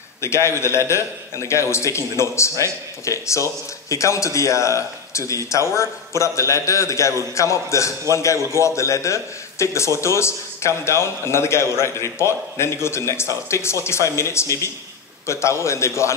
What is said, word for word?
The guy with the ladder and the guy who's taking the notes, right? Okay, so he come to the uh, to the tower, put up the ladder. The guy will come up. The one guy will go up the ladder, take the photos, come down. Another guy will write the report. Then you go to the next tower. Take forty-five minutes maybe per tower, and they've got